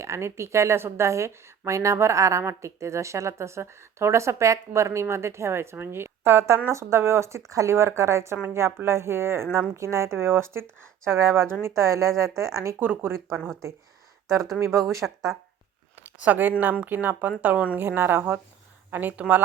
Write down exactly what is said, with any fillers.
आणि टिकायलासुद्धा हे महिनाभर आरामात टिकते. जशाला तसं थोडंसं पॅक बर्नीमध्ये ठेवायचं, म्हणजे तळताना सुद्धा व्यवस्थित खालीवर करायचं, म्हणजे आपलं हे नमकीन आहे ते व्यवस्थित सगळ्या बाजूनी तळल्या जाते आणि कुरकुरीत पण होते. तर तुम्ही बघू शकता सगळे नमकीन आपण तळून घेणार आहोत आणि तुम्हाला